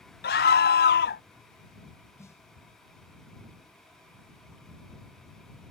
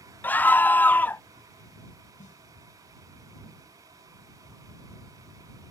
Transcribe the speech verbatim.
(no speech)